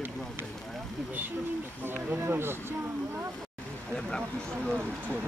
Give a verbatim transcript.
Ale bramki